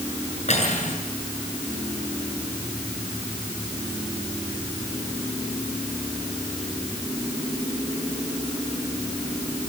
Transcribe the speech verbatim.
(no speech)